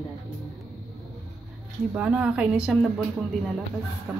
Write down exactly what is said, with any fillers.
Diba? Nakakainis siyam na buwan kong dinala. Tapos